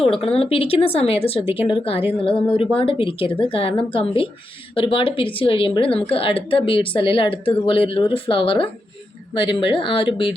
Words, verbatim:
കൊടുക്കണം. നമ്മൾ പിരിക്കുന്ന സമയത്ത് ശ്രദ്ധിക്കേണ്ട ഒരു കാര്യം എന്നുള്ളത് നമ്മൾ ഒരുപാട് പിരിക്കരുത്. കാരണം കമ്പി ഒരുപാട് പിരിച്ചു കഴിയുമ്പോൾ നമുക്ക് അടുത്ത ബീഡ്സ് അല്ലെങ്കിൽ അടുത്തതുപോലെ ഒരു ഫ്ലവർ വരുമ്പോൾ ആ ഒരു ബീഡ്സ്